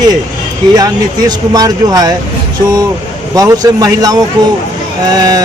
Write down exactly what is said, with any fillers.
कि यहाँ नीतीश कुमार जो है सो बहुत से महिलाओं को